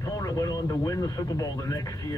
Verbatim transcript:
Opponent went on to win the Super Bowl the next year.